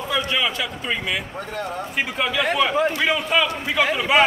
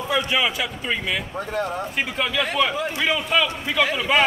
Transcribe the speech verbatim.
First John chapter three, man. Break it out, huh? See, because guess what? We don't talk, we go to the Bible.